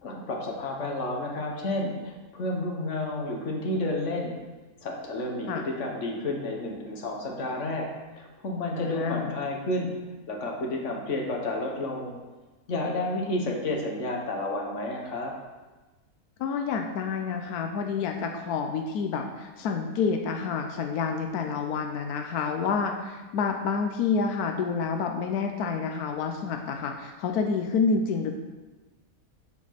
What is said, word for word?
หลักปรับสภาพแวดล้อมนะครับเช่นเพิ่มร่มเงาหรือพื้นที่เดินเล่นสัตว์จะเริ่มมีพฤติกรรมดีขึ้นใน หนึ่งถึงสอง สัปดาห์แรกพวกมันจะดูผ่อนคลายขึ้นแล้วก็พฤติกรรมเครียดก็จะลดลงอยากได้วิธีสังเกตสัญญาณแต่ละวันไหมครับก็อยากได้นะคะพอดีอยากจะขอวิธีแบบสังเกตอะค่ะสัญญาณในแต่ละวันนะนะคะว่าแบบบางทีอะค่ะดูแล้วแบบไม่แน่ใจนะคะว่าสัตว์อะค่ะเขาจะดีขึ้นจริงๆหรือ